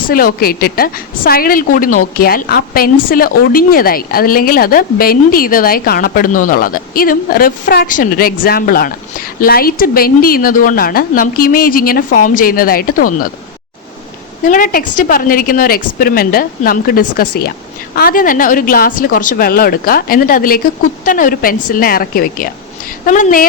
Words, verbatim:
പെൻസിലൊക്കെ ഇട്ടിട്ട് സൈഡിൽ കൂടി നോക്കിയാൽ ആ പെൻസിൽ ഒടിഞ്ഞതായി അല്ലെങ്കിൽ അത് ബെൻഡ് ചെയ്തതായി കാണപ്പെടുന്നു എന്നുള്ളത്. ഇതും റിഫ്രാക്ഷൻ ഒരു എക്സാമ്പിളാണ്. ലൈറ്റ് ബെൻഡ് ചെയ്യുന്നത് കൊണ്ടാണ് നമുക്ക് ഇമേജ് ഇങ്ങനെ ഫോം ചെയ്യുന്നതായിട്ട് തോന്നുന്നത്. നിങ്ങളുടെ ടെക്സ്റ്റ് പറഞ്ഞിരിക്കുന്ന ഒരു എക്സ്പെരിമെൻറ്റ് നമുക്ക് ഡിസ്കസ് ചെയ്യാം. ആദ്യം തന്നെ ഒരു ഗ്ലാസ്സിൽ കുറച്ച് വെള്ളം എടുക്കുക, എന്നിട്ട് അതിലേക്ക് കുത്തനെ ഒരു പെൻസിലിനെ ഇറക്കി വെക്കുക. നമ്മൾ